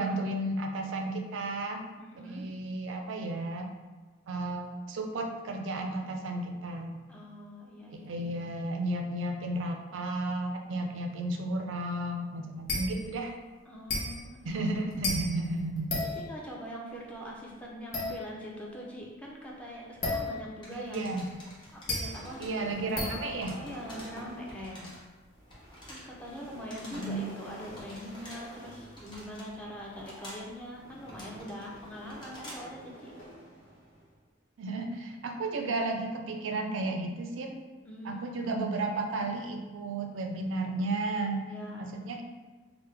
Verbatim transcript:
bantuin atasan kita di apa ya uh, support kerjaan atasan kita. Oh iya. Kayak nyiap-nyiapin rapat, nyiap-nyiapin surat, macam-macam gitu dah. Oh. Jadi nggak coba yang virtual assistant yang freelance itu tuh, Ci? Kan katanya sekarang banyak juga yang yeah. aplikasi apa? Iya, yeah, lagi rame ya? Iya, lagi rame kayak. Terus katanya lumayan juga itu, ada trainingnya, terus gimana cara cari kliennya, kan lumayan udah pengalaman kan soalnya, Ci? Aku juga lagi kepikiran kayak gitu sih. Hmm. Aku juga beberapa kali ikut webinarnya. Ya. Maksudnya